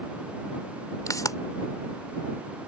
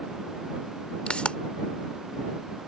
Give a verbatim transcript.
(no speech)